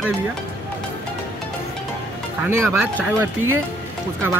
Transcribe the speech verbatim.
भैया खाने के बाद चाय वाय पी के उसका बाद